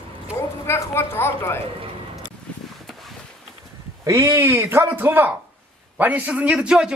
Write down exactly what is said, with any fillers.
公主该和我照着哎。哎，他们头发，关键是你的脚脚。